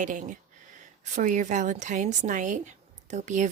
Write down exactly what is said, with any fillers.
for your Valentine's night. There'll be a